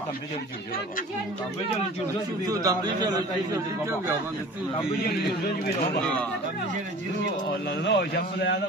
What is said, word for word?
咱们这里就行了吧？咱们这里就就就咱们这里就就就表嘛，就咱们这里就就为了吧？咱们现在技术哦，老早以前不这样的。